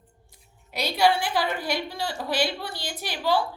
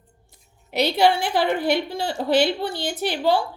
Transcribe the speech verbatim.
এই কারণে কারোর হেল্প হেল্পও নিয়েছে এবং